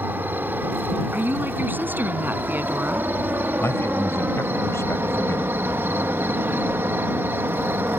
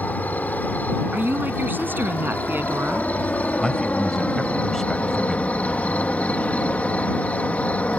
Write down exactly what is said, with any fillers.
Are you like your sister in that, Theodora? My feelings in every respect forbidden.